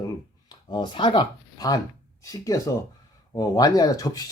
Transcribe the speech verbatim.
어, 사각 반 쉽게 해서 어, 완이 아니라 접시